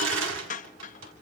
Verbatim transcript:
(no speech)